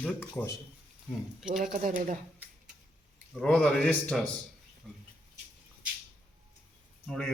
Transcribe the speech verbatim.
Glucose. Hmm. Roda kada roda. Roda resistors. ನೋಡಿ